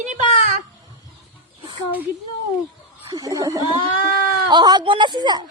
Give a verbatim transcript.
Sini ba? Ikaw, give mo. Oh, hug mo na si